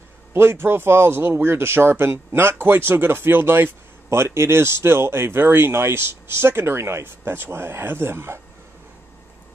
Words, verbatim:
Blade profile is a little weird to sharpen. Not quite so good a field knife, but it is still a very nice secondary knife. That's why I have them.